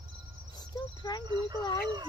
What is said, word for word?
Still trying to wiggle out of